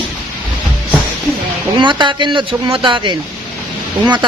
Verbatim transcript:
Huwag mo atakin, Lods. Huwag mo atakin. Huwag mo atakin.